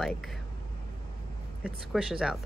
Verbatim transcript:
like it squishes out